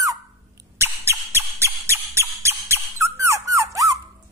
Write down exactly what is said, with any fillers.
(no speech)